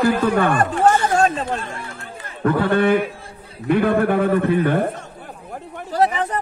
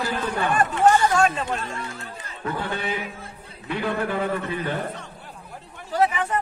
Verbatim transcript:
কিন্তু না, ওখানে নীরবে দাঁড়ানো ফিল্ডার